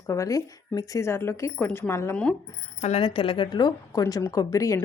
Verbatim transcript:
వేసుకోవాలి. మిక్సీ జార్లోకి కొంచెం అల్లము, అలానే తెల్లగడ్డలు, కొంచెం కొబ్బరి, ఎండు